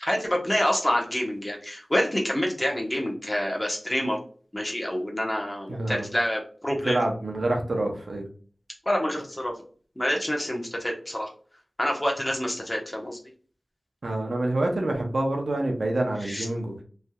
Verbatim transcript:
حياتي مبنيه اصلا على الجيمنج يعني، ويا ريتني كملت يعني الجيمنج ابقى ستريمر ماشي، او ان انا آه. تلعب برو بلاير. تلعب من غير احتراف، ايوه. ولا من غير اتصرف، ما لقيتش نفسي مستفاد بصراحه. انا في وقت لازم استفاد، فاهم قصدي؟ آه، انا من الهوايات اللي بحبها برضو يعني بعيدا عن الجيمنج وكده.